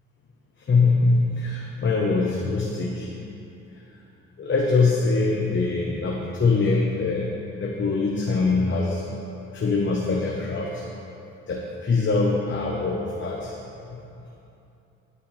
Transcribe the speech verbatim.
Mine was rustic. Let's just say the Napoleon, uh, Neapolitan has truly mastered their craft. The pizza are a work of art.